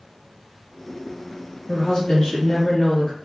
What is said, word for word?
Her husband should never know the